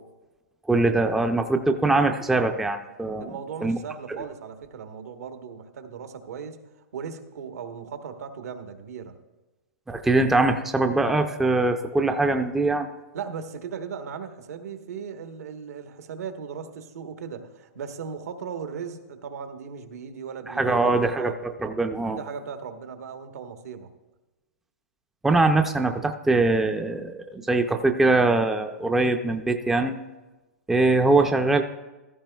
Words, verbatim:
كل ده آه، المفروض تكون عامل حسابك يعني الموضوع في مش سهل المخاطرة دي. خالص على فكرة، الموضوع برضو محتاج دراسة كويس، وريسكه او المخاطرة بتاعته جامدة كبيرة. اكيد انت عامل حسابك بقى في في كل حاجة من دي يعني. لا بس كده كده انا عامل حسابي في ال- ال- الحسابات ودراسة السوق وكده، بس المخاطرة والرزق طبعا دي مش بايدي ولا حاجة بايدك اه دي حاجة بتاعت ربنا دي اه. حاجة بتاعت ربنا بقى، وانت ونصيبك. وانا عن نفسي انا فتحت آه، زي كافيه كده قريب من بيتي يعني. إيه هو شغال